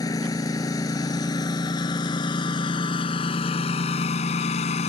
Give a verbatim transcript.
(no speech)